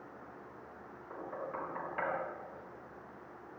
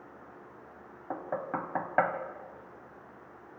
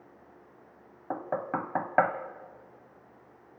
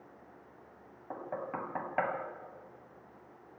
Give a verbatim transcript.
(no speech)